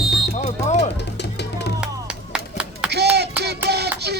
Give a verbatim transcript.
파울 파울.